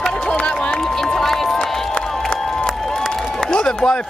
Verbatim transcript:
Got to call that one entire set. What the bloke?